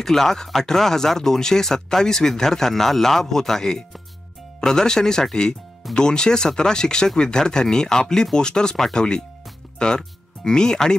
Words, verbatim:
एक लाख अठरा हजार दोनशे सत्तावीस विद्यार्थ्यांना लाभ होत आहे. प्रदर्शनीसाठी दोनशे सतरा शिक्षक विद्यार्थ्यांनी आपली पोस्टर्स पाठवली. तर मी आणि